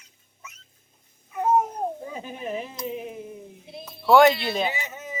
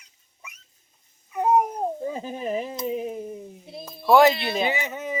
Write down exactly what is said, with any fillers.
કોઈ જ લે